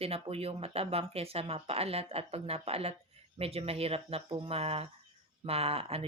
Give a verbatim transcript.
tinapo yung matabang kaysa mapaalat, at pag napaalat medyo mahirap na po ma, ma ano